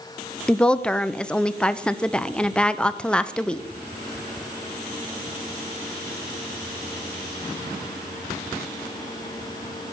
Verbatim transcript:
Bull Durham is only five cents a bag, and a bag ought to last a week.